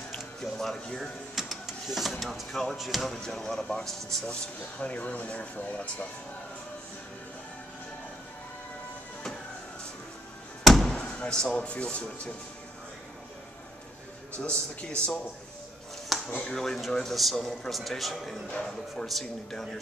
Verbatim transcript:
Got a lot of gear. Kids sitting out to college, you know, they've got a lot of boxes and stuff, so you've got plenty of room in there for all that stuff. Nice solid feel to it too. So this is the Kia Soul. I hope you really enjoyed this uh, little presentation, and I uh, look forward to seeing you down here